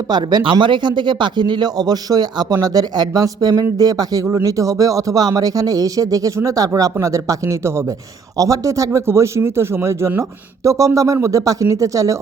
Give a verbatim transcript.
পারবেন। আমার এখান থেকে পাখি নিলে অবশ্যই আপনাদের অ্যাডভান্স পেমেন্ট দিয়ে পাখিগুলো নিতে হবে, অথবা আমার এখানে এসে দেখে শুনে তারপর আপনাদের পাখি নিতে হবে। অফারটি থাকবে খুবই সীমিত সময়ের জন্য। তো কম দামের মধ্যে পাখি নিতে চাইলে